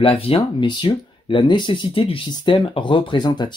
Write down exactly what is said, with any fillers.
Là vient, messieurs, la nécessité du système représentatif.